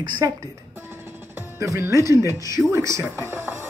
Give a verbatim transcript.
accepted. The religion that you accepted